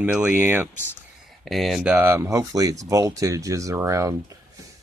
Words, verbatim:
milliamps, and um, hopefully its voltage is around